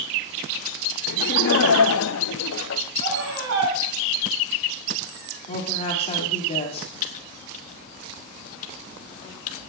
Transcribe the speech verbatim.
Or perhaps I'll be best.